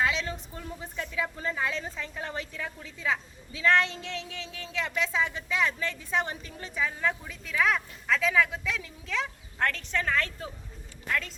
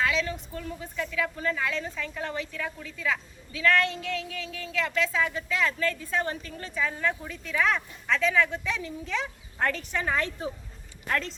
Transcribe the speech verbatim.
ನಾಳೆನೂ school ಮುಗಿಸ್ಕೊತೀರಾ, ಪುನಃ ನಾಳೆನೂ ಸಾಯಂಕಾಲ ಹೋಯ್ತೀರಾ, ಕುಡಿತೀರಾ. ದಿನ ಹಿಂಗೆ ಹಿಂಗೆ ಹಿಂಗೆ ಹಿಂಗೆ ಅಭ್ಯಾಸ ಆಗುತ್ತೆ. ಹದಿನೈದು ದಿವಸ ಒಂದು ತಿಂಗಳು ಚೆನ್ನಾಗಿ ಕುಡಿತೀರಾ, ಅದೇನಾಗುತ್ತೆ ನಿಮಗೆ ಅಡಿಕ್ಷನ್ ಆಯಿತು. ಅಡಿಕ್ಷನ್